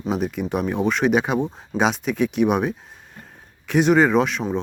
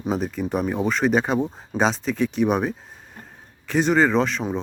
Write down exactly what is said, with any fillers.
আপনাদের কিন্তু আমি অবশ্যই দেখাবো গাছ থেকে কিভাবে খেজুরের রস সংগ্রহ